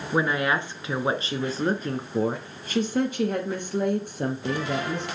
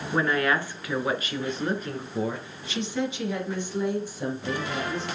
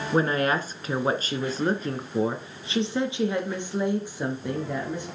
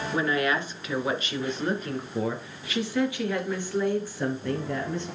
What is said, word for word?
When I asked her what she was looking for, she said she had mislaid something that Miss